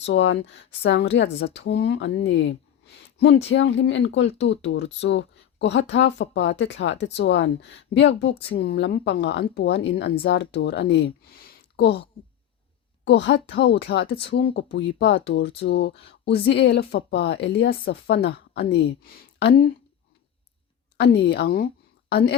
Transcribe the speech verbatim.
chuan sangriat zathum an ni hmun thianghlim enkol tu tur chu kohatha fapa te thla te chuan biak buk ching lampanga an puan in an zar tur ani ko kohat ho thla te chung ko puipa tur chu uziel fapa elias safana ani an ani ang an